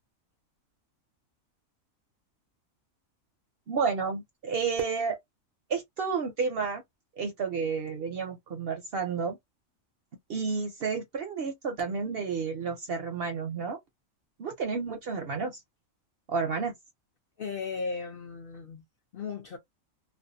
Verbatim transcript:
Bueno, eh, es todo un tema esto que veníamos conversando y se desprende esto también de los hermanos, ¿no? ¿Vos tenés muchos hermanos o hermanas? Eh, mucho.